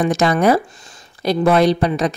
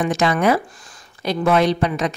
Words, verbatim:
வந்துட்டாங்க egg boil பண்ணுறக்கு.